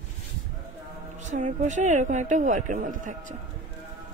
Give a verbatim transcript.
সাময়িক প্রশ্ন এরকম একটা ওয়ার্কের মধ্যে থাকছে।